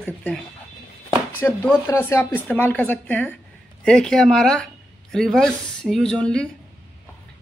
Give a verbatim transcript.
सकते हैं। इसे दो तरह से आप इस्तेमाल कर सकते हैं। एक है हमारा रिवर्स यूज ओनली,